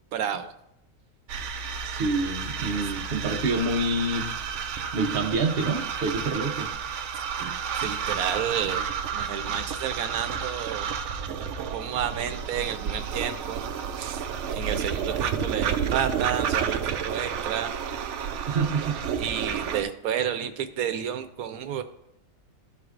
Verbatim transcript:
Bravo. Sí, un, un partido muy, muy cambiante, ¿no? Fue súper loco. Sí, literal, el Manchester ganando cómodamente en el primer tiempo. En el segundo tiempo le empatan, se van al tiempo extra. Y después el Olympique de Lyon con un